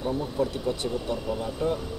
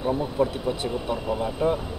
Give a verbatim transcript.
प्रमुख प्रतिपक्षको तर्फबाट